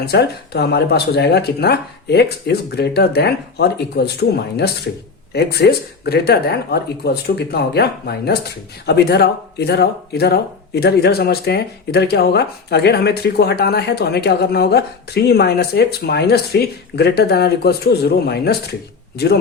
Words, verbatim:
Answer, तो हमारे पास हो जाएगा कितना, x इज ग्रेटर देन और equals to minus three. x is greater than और इक्वल्स टू कितना हो गया, माइनस थ्री। अब इधर आओ, इधर आओ, इधर आओ, इधर इधर समझते हैं। इधर क्या होगा, अगेन हमें थ्री को हटाना है तो हमें क्या करना होगा, three minus x minus three greater than और equals to zero minus three, zero